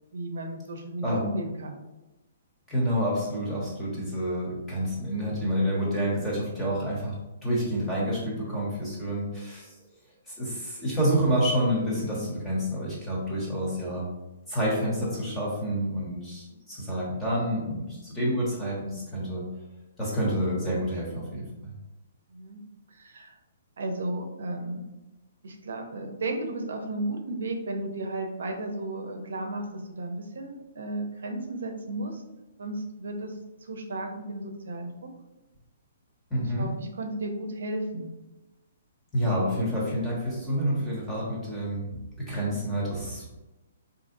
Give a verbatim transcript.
wie man Social Media Ah. umgehen kann. Genau, absolut, absolut. Diese ganzen Inhalte, die man in der modernen Gesellschaft ja auch einfach durchgehend reingespielt bekommt fürs Hirn. Es ist ich versuche immer schon 'n bisschen das zu begrenzen, aber ich glaube durchaus, ja, Zeitfenster zu schaffen und zu sagen: „Dann und zu den Uhrzeiten“, das könnte das könnte sehr gut helfen auf jeden Fall. Mhm. Also, ähm, ich gla äh, denke, du bist auf 'nem guten Weg, wenn du dir halt weiter so, äh, klarmachst, dass du da 'n bisschen, äh, Grenzen setzen musst, sonst wird es zu stark mit dem sozialen Druck. Und ich Mhm. hoffe, ich konnte dir gut helfen. Ja, auf jeden Fall vielen Dank fürs Zuhören und für den Rat mit dem Begrenzen halt. Das